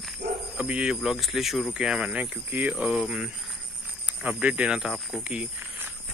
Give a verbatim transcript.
अभी ये ब्लॉग इसलिए शुरू किया है मैंने क्योंकि अपडेट देना था आपको कि